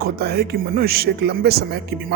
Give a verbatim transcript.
होता है कि मनुष्य एक लंबे समय की बीमारी